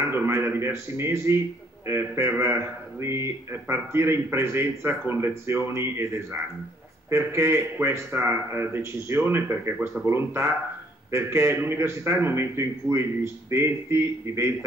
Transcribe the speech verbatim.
ormai da diversi mesi eh, per ripartire in presenza con lezioni ed esami. Perché questa eh, decisione, perché questa volontà? Perché l'università è il momento in cui gli studenti diventano